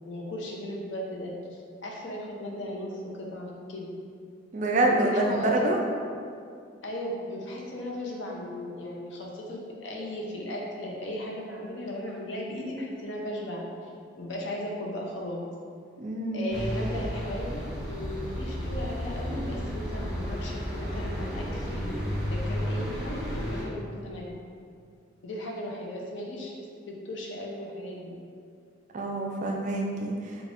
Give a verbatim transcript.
ما يكونش بين البرد ده، آخر ياخد مثلًا نُص قطعة كده. بجد والله إنما للدرجة؟ أيوه، باحس إن أنا باشبع من يعني خاصةً في أي في الأكل في أي حاجة باعملها لو أنا عاملاها بإيدي باحس إن أنا باشبع، ما بابقاش عايزة آكل بقى خلاص. إمم. آآ مثلًا الحواوشي ما ليش تُقل عليها أوي، بس مثلًا ما أقدرش مثلًا أعمل أكل كفاية مثلًا تمام، دي الحاجة الوحيدة، بس ما ليش في الس في التُرشي أوي والحاجات دي. آه فاهماكِ.